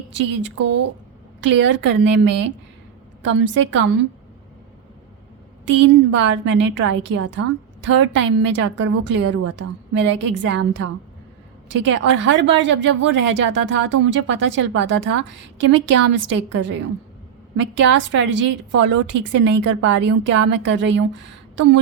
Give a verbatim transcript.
चीज़ को क्लियर करने में कम से कम तीन बार मैंने ट्राई किया था, थर्ड टाइम में जाकर वो क्लियर हुआ था। मेरा एक एग्ज़ाम था, ठीक है, और हर बार जब जब वो रह जाता था तो मुझे पता चल पाता था कि मैं क्या मिस्टेक कर रही हूँ, मैं क्या स्ट्रेटजी फॉलो ठीक से नहीं कर पा रही हूँ, क्या मैं कर रही हूँ। तो